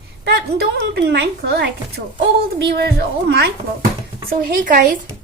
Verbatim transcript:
But don't open mine clothes. I could show all the viewers all my clothes. So hey guys,